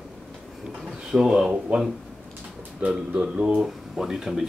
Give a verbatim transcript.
So uh, one, the, the low body temperature